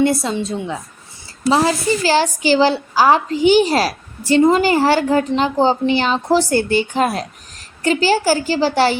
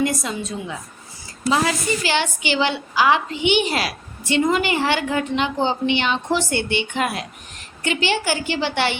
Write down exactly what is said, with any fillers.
मैं समझूंगा। महर्षि व्यास केवल आप ही हैं जिन्होंने हर घटना को अपनी आँखों से देखा है। कृपया करके बताइए